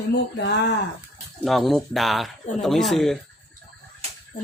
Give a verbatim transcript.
มุกดาน้องมุกดาต้องมีซื้อ